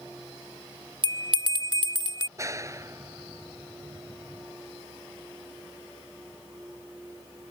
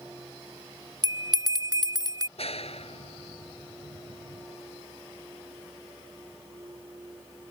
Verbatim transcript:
(no speech)